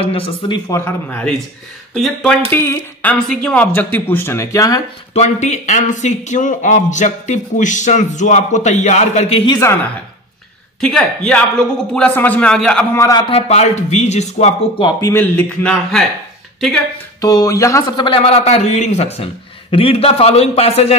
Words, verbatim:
necessary for her marriage। तो ये twenty MCQ objective question है। क्या है? ट्वेंटी एमसीक्यू ऑब्जेक्टिव क्वेश्चन जो आपको तैयार करके ही जाना है। ठीक है, ये आप लोगों को पूरा समझ में आ गया। अब हमारा आता है पार्ट बी, जिसको आपको कॉपी में लिखना है। ठीक है, तो यहां सबसे पहले हमारा आता है reading section. Read the following passage